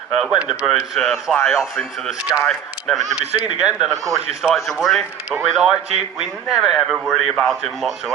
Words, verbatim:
Uh, when the birds uh, fly off into the sky, never to be seen again, then of course you start to worry. But with Archie, we never ever worry about him whatsoever.